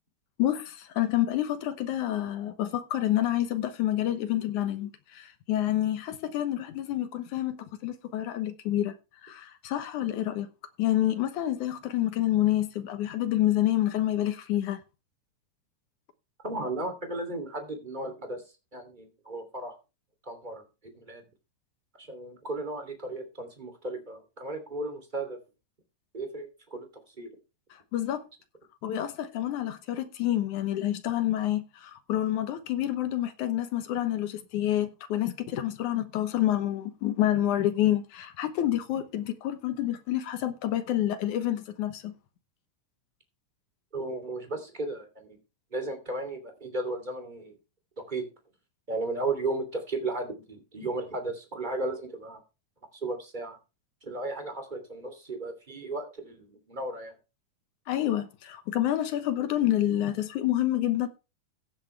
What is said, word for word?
بُص، أنا كان بقى لي فترة كده بافكّر إن أنا عايزة أبدأ في مجال الevent planning. يعني حاسة كده إن الواحد لازم يكون فاهم التفاصيل الصغيرة قبل الكبيرة، صح والّا إيه رأيك؟ يعني مثلًا إزاي أختار المكان المناسب أو يحدد الميزانية من غير ما يبالغ فيها؟ طبعًا أول حاجة لازم نحدد نوع الحدث، يعني هو فرح، مؤتمر، عيد ميلاد، عشان كل نوع ليه طريقة تنظيم مختلفة، كمان الجمهور المستهدف بيفرق في كل التفاصيل. بالضبط، وبيأثّر كمان على اختيار الteam يعني اللي هيشتغل معاه، ولو الموضوع كبير برضه محتاج ناس مسؤولة عن اللوجستيات وناس كتيرة مسؤولة عن التواصل مع الم مع الموردين، حتى الديخور الديكور برضه بيختلف حسب طبيعة ال الevent ذات نفسه. ومش بس كده، يعني لازم كمان يبقى في جدول زمني دقيق، يعني من أول يوم التفكير لحد يوم الحدث كل حاجة لازم تبقى محسوبة بالساعة، عشان لو أي حاجة حصلت في النُص يبقى في وقت للمناورة يعني. أيوه، وكمان أنا شايفة برضه إن التسويق مهم جدًا